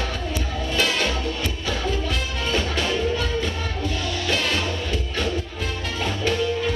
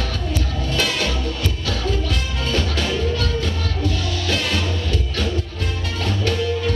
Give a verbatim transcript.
(no speech)